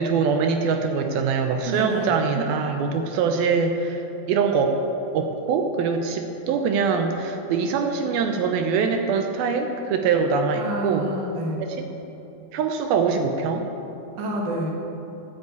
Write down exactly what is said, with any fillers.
좋은 어메니티 같은 거 있잖아요. 막 수영장이나 뭐 독서실 이런 거 없고 그리고 집도 그냥 이삼십 년 전에 유행했던 스타일 그대로 남아 있고 아 네. 대신 평수가 오십오 평. 아 네.